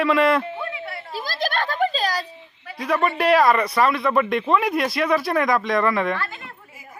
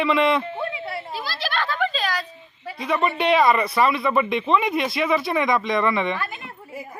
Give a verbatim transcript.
म्हणे तिचा बर्थडे, अरे श्रावणीचा बर्थडे. कोण आहेत हे? शेजारचे नाहीत आपल्या राहणाऱ्या.